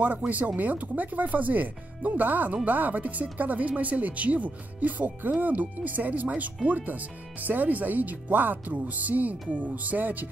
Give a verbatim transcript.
Agora com esse aumento, como é que vai fazer? Não dá, não dá, vai ter que ser cada vez mais seletivo e focando em séries mais curtas, séries aí de quatro, cinco, sete